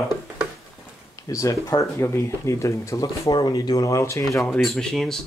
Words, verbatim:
is that part you'll be needing to look for when you do an oil change on one of these machines.